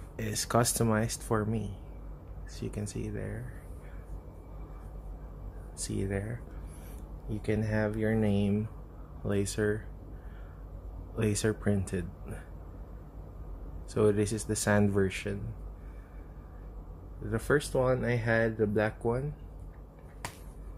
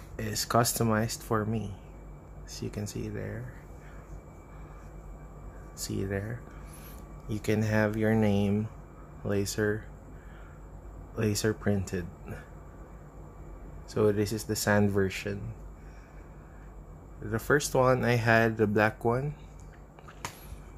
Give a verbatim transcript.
is customized for me. So you can see there. See there. You can have your name laser laser printed. So this is the sand version. The first one I had the black one.